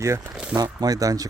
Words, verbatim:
є на майданчику.